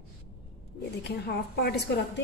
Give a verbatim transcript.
ये देखें half part इसको रखते